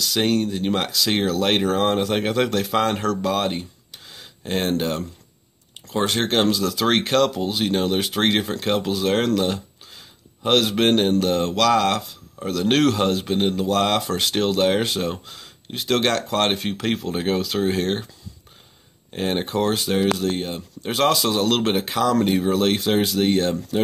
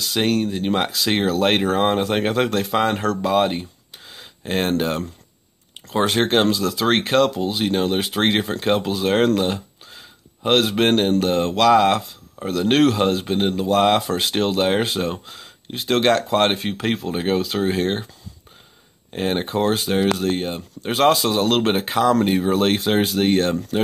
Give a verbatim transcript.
scene, and you might see her later on. I think I think they find her body, and um, of course here comes the three couples. You know, there's three different couples there, and the husband and the wife, or the new husband and the wife, are still there. So you still got quite a few people to go through here. And of course, there's the uh, there's also a little bit of comedy relief. There's the um, there's